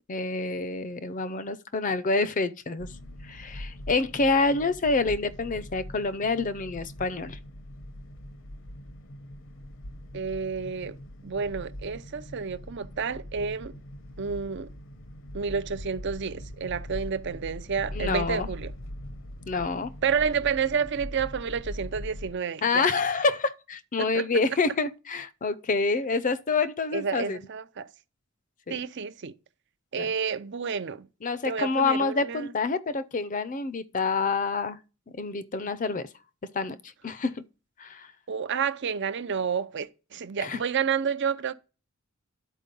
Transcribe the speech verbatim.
Eh, vámonos con algo de fechas. ¿En qué año se dio la independencia de Colombia del dominio español? Eh, bueno, esa se dio como tal en mm, mil ochocientos diez, el acto de independencia, el veinte de No, julio. no. Pero la independencia definitiva fue en mil ochocientos diecinueve, Ah, ya. muy bien. Ok, esa estuvo entonces Esa, esa fácil. estaba fácil. Sí, Sí, sí, sí. dale. Eh, bueno, No te sé voy a cómo poner vamos de una. puntaje, pero quien gane invita, invita una cerveza esta noche. Uh, ah, ¿quién gane? No, pues ya voy ganando yo, creo